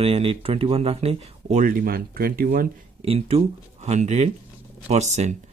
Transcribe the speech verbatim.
यहाँनिर twenty one राख्ने old demand twenty one into hundred percent